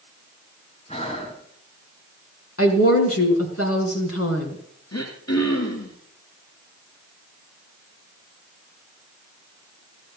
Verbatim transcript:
I warned you a thousand times.